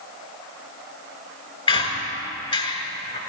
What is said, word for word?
(no speech)